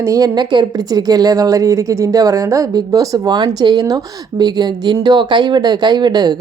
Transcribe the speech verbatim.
നീ എന്നെ കയറി പിടിച്ചിരിക്കുകയല്ലേ എന്നുള്ള രീതിക്ക് ജിൻഡോ പറയുന്നുണ്ട്. ബിഗ് ബോസ് വാൺ ചെയ്യുന്നു, ബിഗ് ജിൻഡോ കൈവിട് കൈവിട്